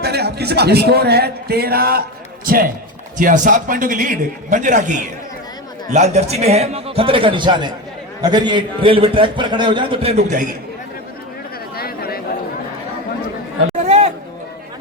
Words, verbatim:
Score है तेरह छह। जी हाँ, सात पॉइंटों की लीड बंजरा की है। लाल जर्सी में है, खतरे का निशान है। अगर ये रेलवे ट्रैक पर खड़े हो जाए तो ट्रेन रुक जाएगी।